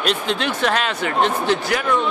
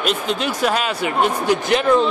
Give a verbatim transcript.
It's the Dukes of Hazzard. It's the general